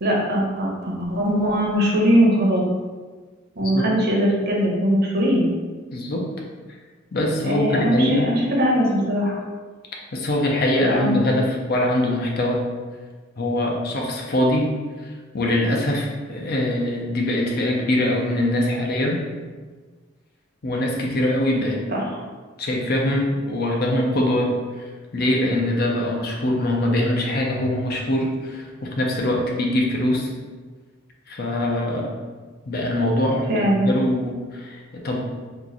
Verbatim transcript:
لا، آه، آه، آه، هم مشهورين وخلاص، بالظبط. ومحدش يقدر يتكلم، هم مشهورين. بالظبط. بس هو في آه، انا مش الحقيقة مش متحمس بصراحة. بس هو في الحقيقة لا عنده هدف ولا عنده محتوى. هو شخص فاضي. وللأسف آه، دي بقت فئة كبيرة أوي من الناس حاليا. وناس كتيرة أوي بقت صح. شايفاهم واخداهم قدوة. ليه؟ لأن ده بقى مشهور، ما هو ما بيعملش حاجة، هو مشهور وفي نفس الوقت بيجيب فلوس. فبقى الموضوع بالنسبة فعلا. له. طب